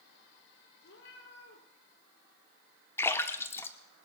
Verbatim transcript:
(no speech)